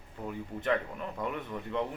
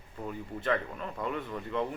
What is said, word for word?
ဘော်လီပူကြတယ်ပေါ့နော်ဘာလို့လဲဆိုတော့ဒီပါဦး